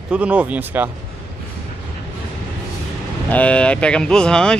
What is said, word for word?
Tudo novinho os carros. É, aí pegamos duas Ranger.